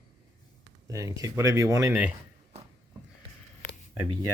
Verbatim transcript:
Then kick whatever you want in there. Maybe yeah.